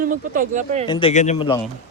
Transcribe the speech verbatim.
Magphotographer. Hindi, ganyan mo lang.